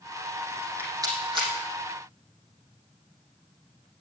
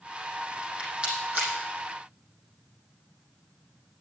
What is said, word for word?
(no speech)